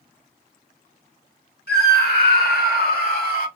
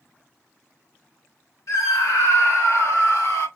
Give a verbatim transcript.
(no speech)